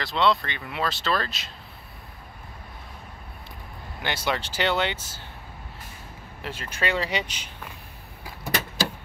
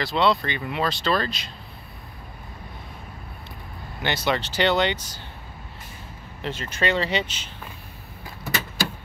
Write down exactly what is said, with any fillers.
as well for even more storage. Nice large taillights. There's your trailer hitch.